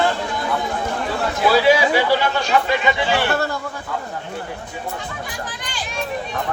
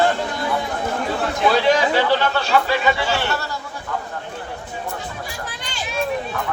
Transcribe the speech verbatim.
বেদনা তো সব রেখে দিলি।